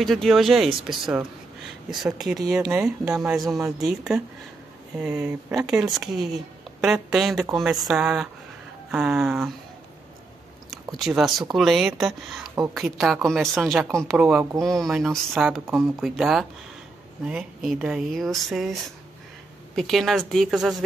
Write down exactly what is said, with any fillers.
O vídeo de hoje é esse, pessoal. Eu só queria, né, dar mais uma dica é, para aqueles que pretendem começar a cultivar suculenta, ou que está começando, já comprou alguma e não sabe como cuidar, né? E daí vocês, pequenas dicas às vezes